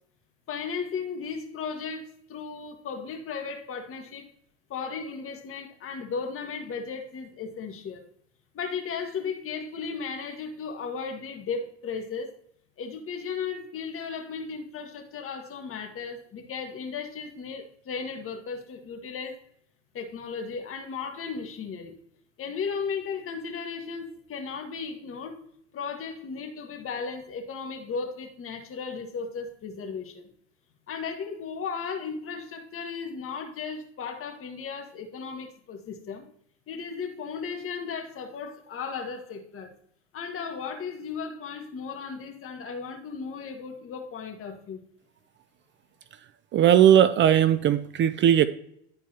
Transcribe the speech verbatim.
Financing these projects through public private partnership, foreign investment, and government budgets is essential. But it has to be carefully managed to avoid the debt crisis. Education and skill development infrastructure also matters because industries need trained workers to utilize technology and modern machinery. Environmental considerations cannot be ignored. Projects need to be balanced economic growth with natural resources preservation. And I think overall infrastructure is not just part of India's economic system, it is the foundation that supports all other sectors. And uh, what is your points more on this? And I want to know about your point of view. Well, I am completely